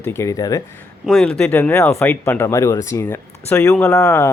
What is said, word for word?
தூக்கி அடிட்டார். மூங்கில் தூக்கிட்டு வந்து அவர் ஃபைட் பண்ணுற மாதிரி ஒரு சீனு. ஸோ இவங்கெல்லாம்